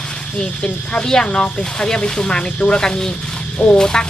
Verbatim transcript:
นี่เป็นผ้าเบี้ยงเนาะเป็นผ้าเบี้ยงเป็นซูมาในตู้แล้วก็มีโอตัก